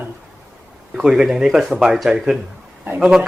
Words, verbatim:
คุยกันอย่างนี้ก็สบายใจขึ้นแล้วบาง